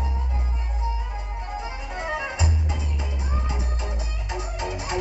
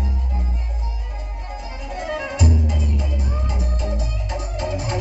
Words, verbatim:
(no speech)